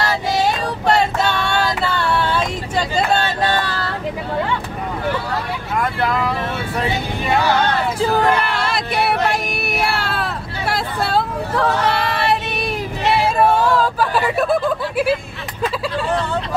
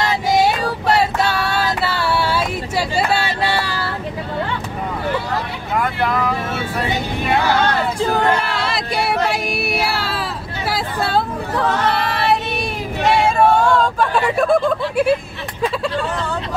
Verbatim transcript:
ने ऊपर दाना चकराना चुरा के भैया कसम तुम्हारी मैं रो पड़ूंगी।